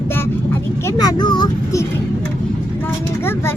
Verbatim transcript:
ಅದಕ್ಕೆ ನಾನು ಹೋಗ್ತೀನಿ. ನನಗೆ